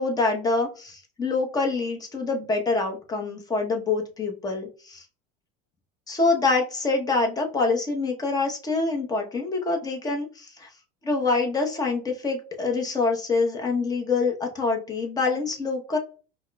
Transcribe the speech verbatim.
that the local leads to the better outcome for the both people. So that said that the policymaker are still important because they can provide the scientific resources and legal authority balance local